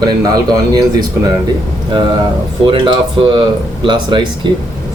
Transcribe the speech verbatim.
నేను నాలుగు ఆనియన్స్ తీసుకున్నానండి. ఫోర్ అండ్ హాఫ్ గ్లాస్ రైస్కి